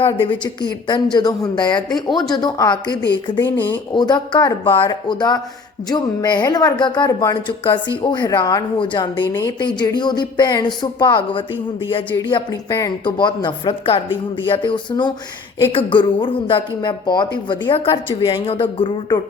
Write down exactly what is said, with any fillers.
ਘਰ ਦੇ ਵਿੱਚ ਕੀਰਤਨ ਜਦੋਂ ਹੁੰਦਾ ਹੈ ਤੇ ਉਹ ਜਦੋਂ ਆ ਕੇ ਦੇਖਦੇ ਨੇ ਉਹਦਾ ਘਰ-ਬਾਰ, ਉਹਦਾ ਜੋ ਮਹਿਲ ਵਰਗਾ ਘਰ ਬਣ ਚੁੱਕਾ ਸੀ, ਉਹ ਹੈਰਾਨ ਹੋ ਜਾਂਦੇ ਨੇ। ਤੇ ਜਿਹੜੀ ਉਹਦੀ ਭੈਣ ਸੁਭਾਗਵਤੀ ਹੁੰਦੀ ਆ, ਜਿਹੜੀ ਆਪਣੀ ਭੈਣ ਤੋਂ ਬਹੁਤ ਨਫ਼ਰਤ ਕਰਦੀ ਹੁੰਦੀ ਆ ਤੇ ਉਸਨੂੰ ਇੱਕ ਗਰੂਰ ਹੁੰਦਾ ਕਿ ਮੈਂ ਬਹੁਤ ਹੀ ਵਧੀਆ ਘਰ 'ਚ ਵਿਆਹੀ ਹਾਂ, ਉਹਦਾ ਗਰੂਰ ਟੁੱਟ